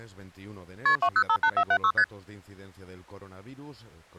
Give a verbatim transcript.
Es veintiuno de enero, enseguida te traigo los datos de incidencia del coronavirus.